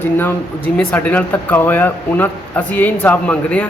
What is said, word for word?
ਜਿੰਨਾ ਜਿਵੇਂ ਸਾਡੇ ਨਾਲ ਧੱਕਾ ਹੋਇਆ ਉਹਨਾਂ ਅਸੀਂ ਇਹ ਇਨਸਾਫ ਮੰਗ ਰਹੇ ਹਾਂ